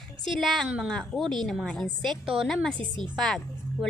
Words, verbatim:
Sila ang mga uri ng mga insekto na masisipag.